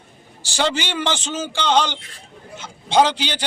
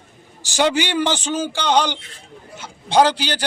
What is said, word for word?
सभी मसलों का हल भारतीय